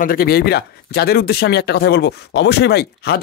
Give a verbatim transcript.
আপনাদেরকে ভিআইপিরা যাদের উদ্দেশ্যে আমি একটা কথাই বলবো, অবশ্যই ভাই হাত